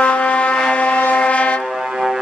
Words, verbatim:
(no speech)